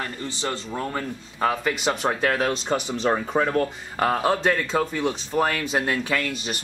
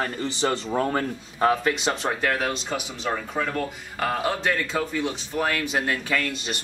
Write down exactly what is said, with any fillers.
and Usos, Roman uh, fix-ups right there. Those customs are incredible. Uh, updated Kofi looks flames, and then Kane's just